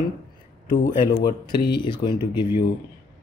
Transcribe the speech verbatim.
two L over three is going to give you